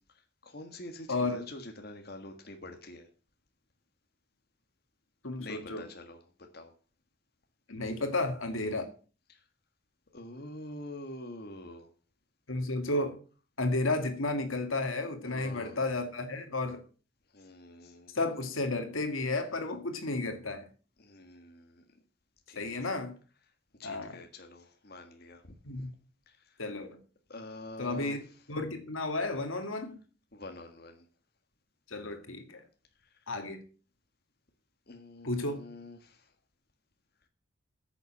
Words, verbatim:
कौन सी ऐसी चीज है और जो जितना निकालो उतनी बढ़ती है? तुम नहीं सोचो। पता, चलो बताओ। नहीं पता, अंधेरा। ओह। तुम सोचो, अंधेरा जितना निकलता है उतना ही हाँ। बढ़ता जाता है, और हम्म। सब उससे डरते भी है पर वो कुछ नहीं करता है। हम्म, सही है ठीक ना? है। जीत गए, हाँ। चलो मान लिया। चलो, तो अभी स्कोर कितना हुआ है? One on one. One on one. चलो ठीक है, आगे पूछो।